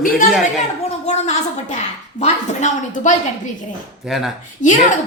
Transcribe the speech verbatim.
நீ தான் வெளிநாடு போகணும் போகணும்னு ஆசைப்பட்ட வாங்கி நான் உன்னை துபாய்க்கு அனுப்பி வைக்கிறேன். வேணாம்.